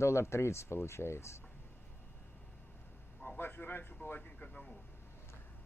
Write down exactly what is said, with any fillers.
Доллар тридцать получается. А в Баффе раньше был один к одному.